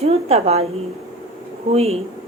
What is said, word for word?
जो तबाही हुई